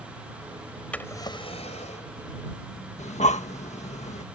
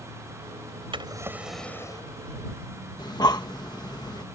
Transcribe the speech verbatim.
(no speech)